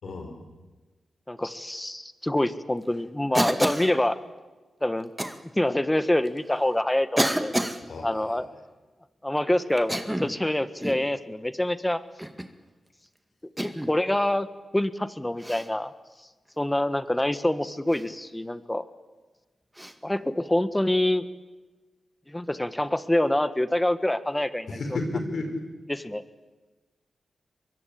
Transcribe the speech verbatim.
うん。なんかすごいです、本当に。まあ、多分見れば、多分、今説明するより見た方が早いと思うんで、あの、ああんま詳しくは、正直には口では言えないですけど、めちゃめちゃ、これがここに立つのみたいな、そんななんか内装もすごいですし、なんか、あれ、ここ本当に自分たちのキャンパスだよなって疑うくらい華やかになりそうですね。